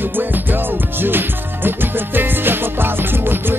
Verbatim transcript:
with gold juice. And even think step about two or three